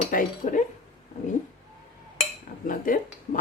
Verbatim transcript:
type করে আমি আপনাদের